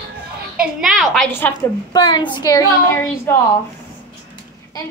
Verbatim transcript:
And now I just have to burn Scary no. Mary's doll.